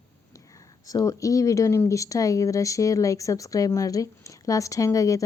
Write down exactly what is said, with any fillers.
So ಈ video ನಿಮ್ಗೆ ಇಷ್ಟ ಆಗಿದ್ರೆ ಶೇರ್ ಲೈಕ್ ಸಬ್ಸ್ಕ್ರೈಬ್ ಮಾಡಿರಿ. ಲಾಸ್ಟ್ ಹೆಂಗಾಗೈತೆ